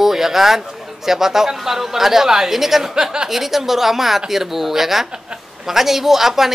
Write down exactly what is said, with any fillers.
ya kan, siapa tahu kan baru, baru ada mulai. Ini kan ini kan baru amatir Bu, ya kan, makanya Ibu apa nih